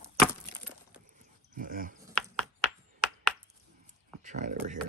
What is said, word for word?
Uh-oh. Try it over here.